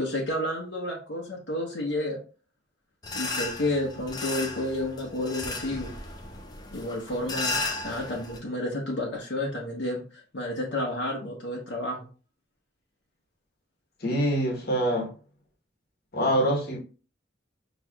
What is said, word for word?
Yo sé que hablando las cosas todo se llega. Y sé que de pronto hoy puede llegar a un acuerdo contigo. De igual forma, nada, también tú mereces tus vacaciones, también te mereces trabajar, no todo es trabajo. Sí, o sea, wow, bro, sí,